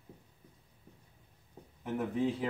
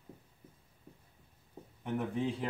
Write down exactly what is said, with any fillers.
and the V here